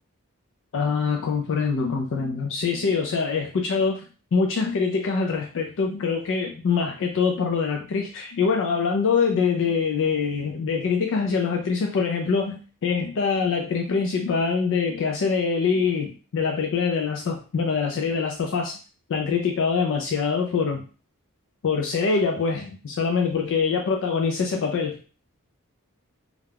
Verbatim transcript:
Ah, comprendo, comprendo. Sí, sí, o sea, he escuchado muchas críticas al respecto, creo que más que todo por lo de la actriz. Y bueno, hablando de, de, de, de- de críticas hacia las actrices, por ejemplo, esta, la actriz principal de, que hace de Ellie de la película de The Last of, bueno, de la serie de Last of Us, la han criticado demasiado por, por ser ella, pues, solamente porque ella protagoniza ese papel.